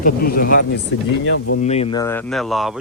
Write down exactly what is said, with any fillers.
Тут дуже гарні сидіння, вони не, не лави.